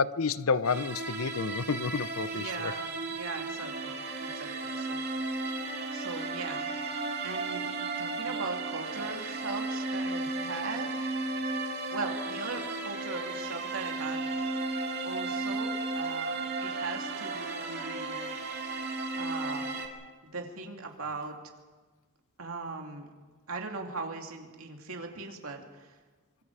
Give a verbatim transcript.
At least the one instigating the protest, Yeah, right? yeah, exactly, exactly. So, so yeah. And talking about cultural shocks that I had, well, the other cultural shock that I had also, uh, it has to do with um, the thing about um, I don't know how is it in Philippines, but